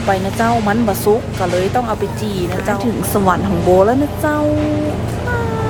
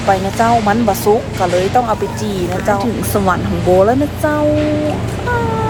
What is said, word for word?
ไปนะเจ้ามันบะซุกก็เลยต้องเอาไปจีนะเจ้าถึงสวรรค์ของโบแล้วนะเจ้า